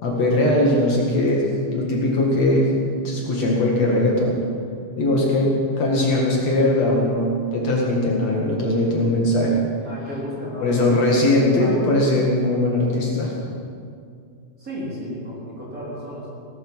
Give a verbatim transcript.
a perrear y yo no sé qué, lo típico que se escucha en cualquier reggaetón. Digo, es que hay canciones que de verdad a uno le transmiten algo, le transmiten un mensaje. Por eso Residente me parece muy buen artista.